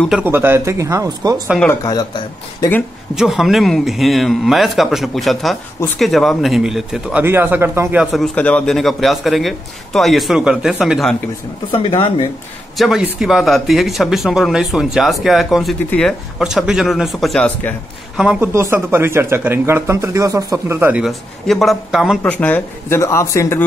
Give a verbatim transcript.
Computer को बताए थे कि हाँ उसको संगणक कहा जाता है, लेकिन जो हमने मैथ का प्रश्न पूछा था उसके जवाब नहीं मिले थे। तो अभी आशा करता हूं कि आप सभी उसका जवाब देने का प्रयास करेंगे। तो आइए शुरू करते हैं संविधान के विषय में। तो संविधान में जब इसकी बात आती है कि छब्बीस नवंबर उन्नीस सौ उनचास क्या है, कौन सी तिथि है, और छब्बीस जनवरी उन्नीस सौ पचास क्या है, हम आपको दो शब्द पर भी चर्चा करेंगे, गणतंत्र दिवस और स्वतंत्रता दिवस। ये बड़ा कॉमन प्रश्न है, जब आपसे इंटरव्यू